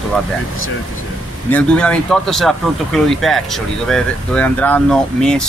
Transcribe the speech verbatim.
Vabbè. Nel duemilaventotto sarà pronto quello di Peccioli, dove, dove andranno messi